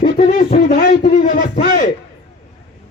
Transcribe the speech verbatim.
इतनी सुविधा, इतनी व्यवस्था है।